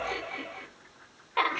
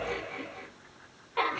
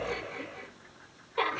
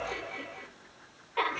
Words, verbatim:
(no speech)